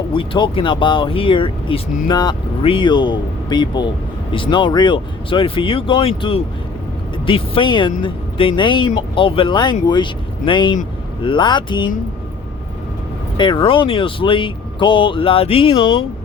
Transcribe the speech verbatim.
we're talking about here is not real, people. It's not real. So if you're going to defend the name of a language named Latin, erroneously called Ladino,